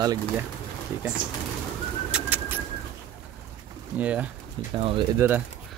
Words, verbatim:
लगी है, ठीक है। ये ठीक है, इधर है